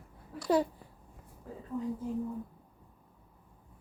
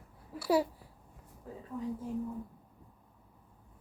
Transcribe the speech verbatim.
เปิดพอหันใจนอน